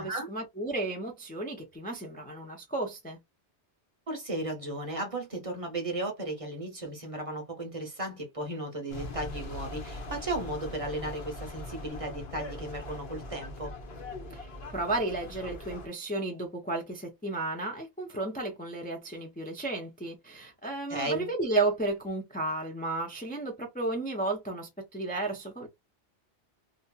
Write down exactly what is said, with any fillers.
Ah-ah. sfumature e emozioni che prima sembravano nascoste. Forse hai ragione, a volte torno a vedere opere che all'inizio mi sembravano poco interessanti e poi noto dei dettagli nuovi, ma c'è un modo per allenare questa sensibilità ai dettagli che emergono col tempo? Prova a rileggere le tue impressioni dopo qualche settimana e confrontale con le reazioni più recenti. Ehm, Ok, rivedi le opere con calma, scegliendo proprio ogni volta un aspetto diverso,